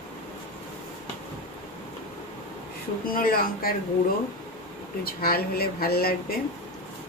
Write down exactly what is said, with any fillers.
শুকনো লঙ্কার গুঁড়ো, একটু ঝাল হলে ভাল লাগবে।